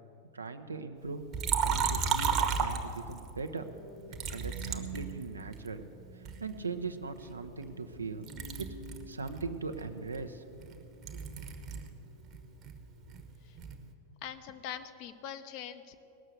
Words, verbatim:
trying to improve better, and that's completely natural. And change is not something to fear, it's something to embrace. And sometimes people change